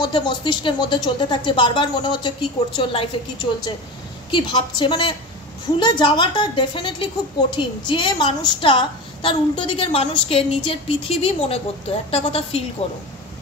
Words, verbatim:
মধ্যে মস্তিষ্কের মধ্যে চলতে থাকছে, বারবার মনে হচ্ছে কি করছো লাইফে, কি চলছে, কি ভাবছে, মানে ভুলে যাওয়াটা ডেফিনেটলি খুব কঠিন। যে মানুষটা তার উল্টো দিকের মানুষকে নিজের পৃথিবী মনে করতো, একটা কথা ফিল করো।